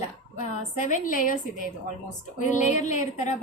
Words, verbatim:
seven layers ಇದೆ ಇದು almost layer layer ತರ